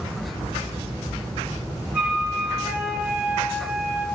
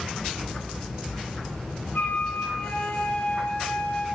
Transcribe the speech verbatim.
(no speech)